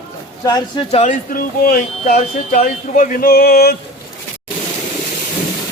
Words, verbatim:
चारशे चाळीस रुपये चारशे चाळीस रुपये विनोद